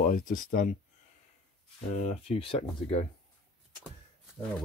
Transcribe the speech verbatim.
what I've just done uh, a few seconds ago. Oh,